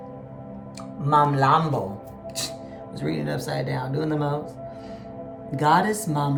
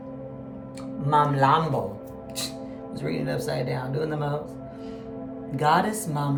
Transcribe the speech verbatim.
Mamlambo. I was reading it upside down, doing the most. Goddess Mam